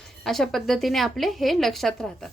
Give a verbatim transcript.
अशा पद्धतीने आपले हे लक्षात राहतात.